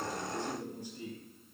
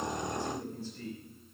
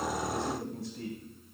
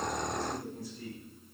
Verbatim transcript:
Musik.